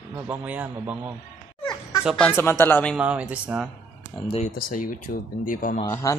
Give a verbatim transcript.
Mabango yan, mabango. So, pansamantala kaming mga mitis na nandito sa YouTube. Hindi pa makahanap.